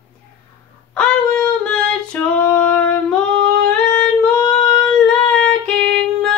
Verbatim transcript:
I will mature more and more, lacking